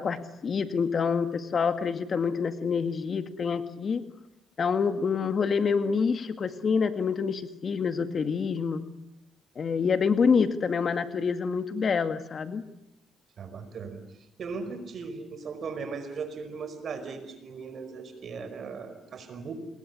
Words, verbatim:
quartzito, então o pessoal acredita muito nessa energia que tem aqui. É um, um rolê meio místico, assim, né? Tem muito misticismo, esoterismo. É, e é bem bonito também, é uma natureza muito bela, sabe? Ah, bacana. Eu nunca tive em São Tomé, mas eu já tive numa cidade aí de Minas, acho que era Caxambu.